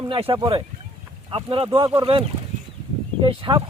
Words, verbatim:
সামনে আসা পড়ে আপনারা দোয়া করবেন এই সাপ